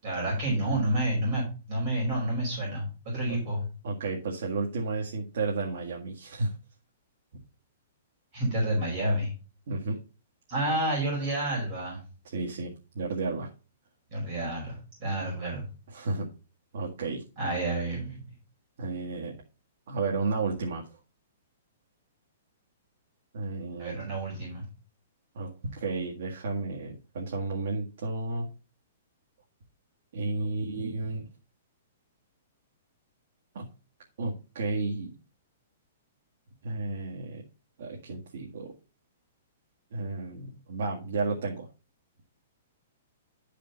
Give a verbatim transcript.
La verdad que no, no me, no me, no me, no, no me suena. Otro equipo. Ok, pues el último es Inter de Miami. Inter de Miami. Ujú. Ah, Jordi Alba. Sí, sí, Jordi Alba. Jordi Alba. Claro, claro. Ok. Ay, ay, eh, a ver, una última. a ver, Eh, una última. ok, déjame pensar un momento. Y... Ok. Eh, ¿a quién te digo? Eh, va, ya lo tengo.